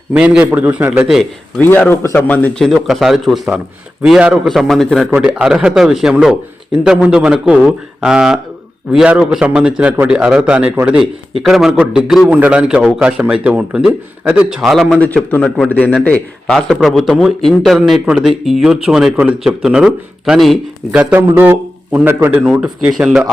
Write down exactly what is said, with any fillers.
మెయిన్గా ఇప్పుడు చూసినట్లయితే విఆర్ఓకు సంబంధించింది ఒక్కసారి చూస్తాను. విఆర్ఓకు సంబంధించినటువంటి అర్హత విషయంలో ఇంతకుముందు మనకు విఆర్ఓకు సంబంధించినటువంటి అర్హత అనేటువంటిది ఇక్కడ మనకు డిగ్రీ ఉండడానికి అవకాశం అయితే ఉంటుంది. అయితే చాలామంది చెప్తున్నటువంటిది ఏంటంటే రాష్ట్ర ప్రభుత్వము ఇంటర్ అనేటువంటిది ఇవ్వచ్చు అనేటువంటిది చెప్తున్నారు. కానీ గతంలో ఉన్నటువంటి నోటిఫికేషన్ల